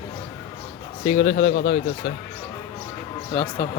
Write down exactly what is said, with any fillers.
সিকিউরিটির সাথে কথা হইতেছে রাস্তা